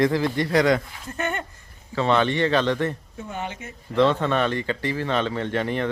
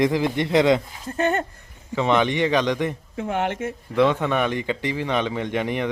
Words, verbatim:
ਇਹ ਤੇ ਵਿੱਦੀ ਫਿਰ ਕਮਾਲ ਹੀ ਹੈ ਗੱਲ ਤੇ ਕਮਾਲ ਕੇ ਦੋ ਥਾਂ ਨਾਲ ਹੀ ਕੱਟੀ ਵੀ ਨਾਲ ਮਿਲ ਜਾਣੀ ਆ।